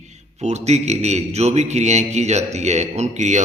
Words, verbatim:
पूर्ति के लिए जो भी क्रियाएं की जाती है उन क्रिया